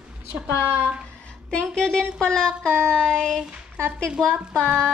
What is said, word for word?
Tsaka, thank you din pala kay Ate Guapa.